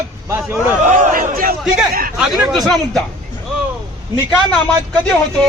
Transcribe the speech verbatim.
बस एवढं. ठीक आहे. अजून एक दुसरा मुद्दा, निकाल नामाज कधी होतो?